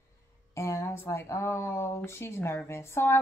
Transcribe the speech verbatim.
And I was like, oh, she's nervous. So I